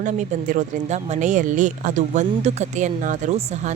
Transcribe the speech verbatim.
ಪೌರ್ಣಮಿ ಬಂದಿರೋದ್ರಿಂದ ಮನೆಯಲ್ಲಿ ಅದು ಒಂದು ಕಥೆಯನ್ನಾದರೂ ಸಹ